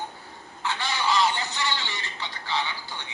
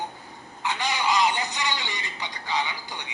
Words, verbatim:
అనారోగ్య అవసరం లేని పథకాలను తొలగి